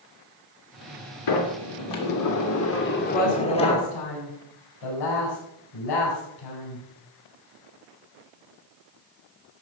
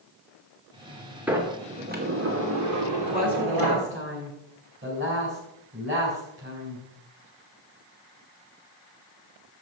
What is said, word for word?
It wasn't the last time. The last, last time.